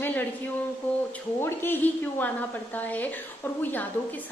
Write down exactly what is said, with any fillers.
लड़कियों को छोड़ के ही क्यों आना पड़ता है और वो यादों के